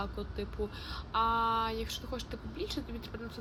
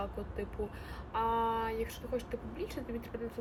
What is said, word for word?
от, типу, а якщо ви хочете публічно, тобі треба